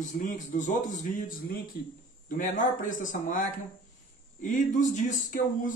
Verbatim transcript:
os links dos outros vídeos, link do menor preço dessa máquina e dos discos que eu uso